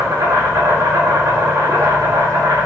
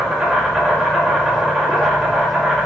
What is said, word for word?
(no speech)